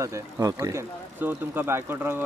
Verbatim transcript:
okay so तुमकां बायको